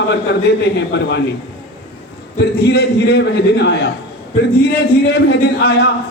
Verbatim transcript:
कर देते हैं परवाने। फिर धीरे धीरे वह दिन आया, फिर धीरे धीरे वह दिन आया